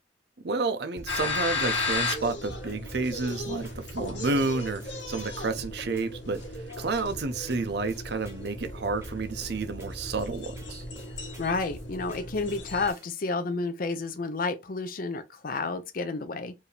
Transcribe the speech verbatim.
Well, I mean, sometimes I can spot the big phases like the full moon or some of the crescent shapes, but clouds and city lights kind of make it hard for me to see the more subtle ones. Right. You know, it can be tough to see all the moon phases when light pollution or clouds get in the way.